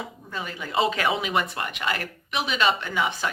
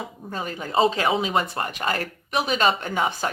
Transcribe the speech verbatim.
really like, okay, only one swatch. I build it up enough so I